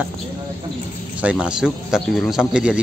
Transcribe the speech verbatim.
Saya masuk tapi belum sampai dia di